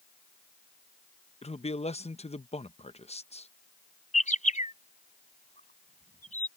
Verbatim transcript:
It will be a lesson to the Bonapartists.